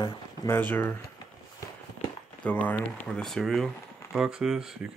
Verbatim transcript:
measure the line where the cereal box is. You can